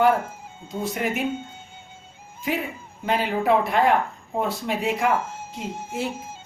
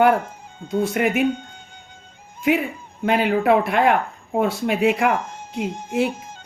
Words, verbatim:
पर दूसरे दिन फिर मैंने लोटा उठाया और उसमें देखा कि एक